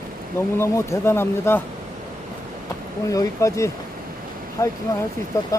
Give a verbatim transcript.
너무너무 대단합니다. 오늘 여기까지 하이킹을 할 수 있었다.